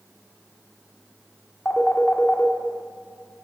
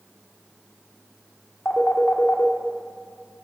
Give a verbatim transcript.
(no speech)